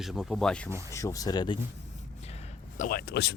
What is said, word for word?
Ми побачимо, що всередині. Давайте ось